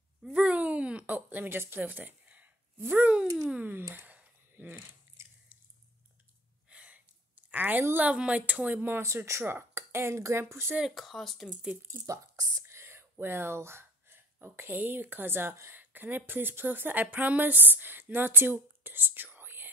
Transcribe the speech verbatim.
Vroom. Oh, let me just play with it. Vroom. Hmm. I love my toy monster truck, and Grandpa said it cost him fifty bucks. Well, okay, because uh, can I please play with it? I promise not to destroy